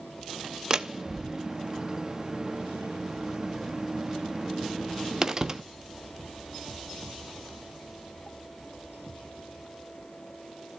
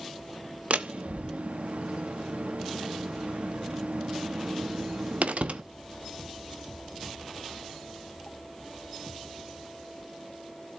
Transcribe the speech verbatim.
(no speech)